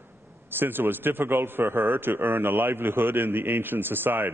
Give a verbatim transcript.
since it was difficult for her to earn a livelihood in the ancient society.